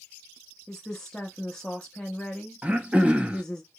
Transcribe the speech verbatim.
Is this stuff in the saucepan ready? Is this